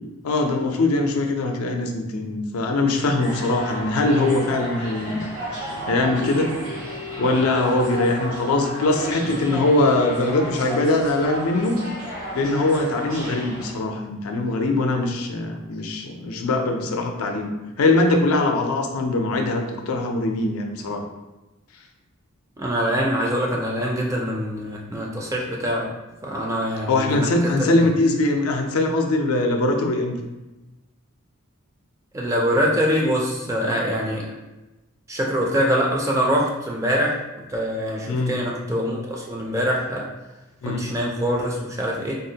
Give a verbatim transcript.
آه، ده المفروض يعني شوية كده وهتلاقي لها سنتين، فأنا مش فاهمه بصراحة يعني هل هو فعلًا هي هيعمل كده والّا هو بيريحني وخلاص plus حتة إن هو الدرجات مش عاجباه ده ده أقل منه، لإن هو تعليمه غريب بصراحة، يعني تعليمه غريب وأنا مش مش مش باقبل بصراحة بتعليمه، هي المادة كلها على بعضها أصلًا بمواعيدها دكتورها مريبين يعني بصراحة. انا قلقان، عايز اقول لك انا قلقان جدا من من التصحيح بتاعه، فانا هو إحنا يعني هنسل هنسلم حته. الDSP إمتى؟ هنسلم قصدي الlaboratory إمتى؟ اللابوراتوري بص آه، يعني مش فاكر قلت لك ولا لا، بس انا رحت امبارح، انت يعني شفتني، انا إمم، كنت بموت اصلا امبارح، آه، كنتش إمم. نايم خالص ومش عارف ايه.